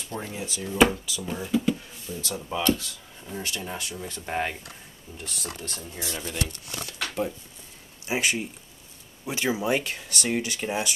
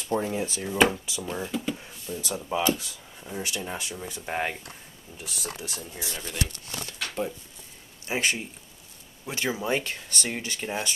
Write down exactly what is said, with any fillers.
transporting it, so you're going somewhere, put it inside the box. I understand Astro makes a bag, and just slip this in here and everything. But actually, with your mic, say you just get Astro